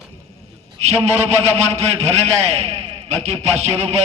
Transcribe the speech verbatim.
शंभर रुपयाचा मानकरी ठरलेला आहे, बाकी पाचशे रुपये